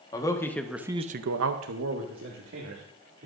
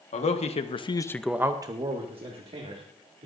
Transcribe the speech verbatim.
Although he had refused to go out to war with his entertainer,